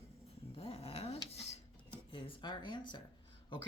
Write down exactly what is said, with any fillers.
That is our answer. Okay.